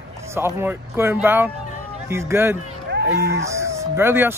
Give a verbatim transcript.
sophomore, Quentin Brown. He's good. He's barely a